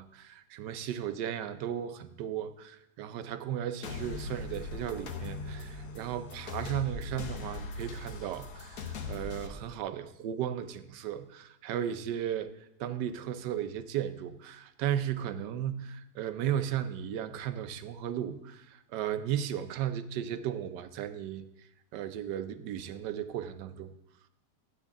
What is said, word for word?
什么洗手间呀都很多，然后它公园其实算是在学校里面，然后爬上那个山的话，你可以看到，呃，很好的湖光的景色，还有一些当地特色的一些建筑，但是可能呃没有像你一样看到熊和鹿，呃，你喜欢看到这这些动物吗？在你呃这个旅旅行的这过程当中？